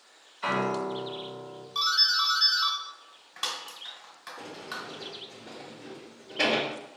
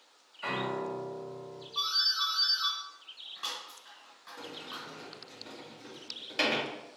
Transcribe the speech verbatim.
(no speech)